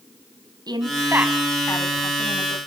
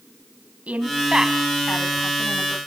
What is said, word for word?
In fact, that is something in the book